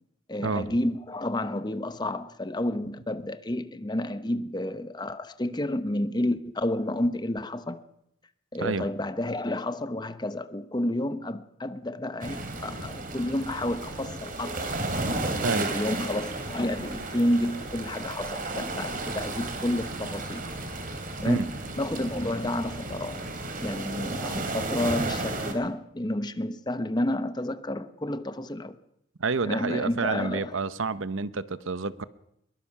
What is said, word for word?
آه، اه. اجيب طبعا هو بيبقى صعب، فالاول ببدا ايه ان انا اجيب آه، افتكر من ايه اول ما قمت ايه اللي حصل. آه، ايوه. طيب بعدها ايه اللي حصل وهكذا، وكل يوم أب- ابدا بقى ايه آه، آه، كل يوم احاول افسر اكتر. يعني ابتدي ايوه. اليوم خلاص دقيقه دقيقتين جبت كل حاجه حصلت، لا بعد كده اجيب كل التفاصيل. تمام. امم. باخد الموضوع ده على فترات، يعني اخد فتره بالشكل ده لانه مش من السهل ان انا اتذكر كل التفاصيل الاول. ايوه، دي تمام. حقيقة انت فعلا بيبقى صعب ان انت تتذكر